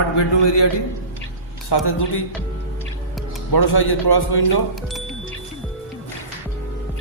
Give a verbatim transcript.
আট বেডরুম এরিয়াটি, সাথে দুটি বড় সাইজের ক্রস উইন্ডো,